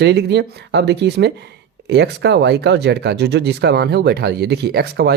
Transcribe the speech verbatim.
चलिए लिख दिए। अब देखिए इसमें एक्स का, वाई का और जेड का जो जो जिसका मान है वो बैठा दीजिए। देखिए एक्स का वाई